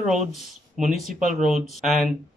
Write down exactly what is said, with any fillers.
roads, municipal roads, and